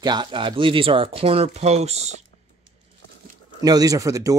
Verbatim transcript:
Got, uh, I believe these are our corner posts. No, these are for the door.